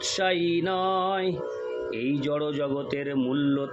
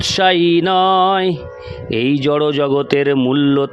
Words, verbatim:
উৎসাহী নয়। এই জড় জগতের মূল্য